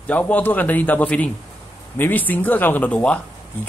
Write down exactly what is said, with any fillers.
Jauh bawah tu akan jadi double feeding. Maybe single akan kena dua, tiga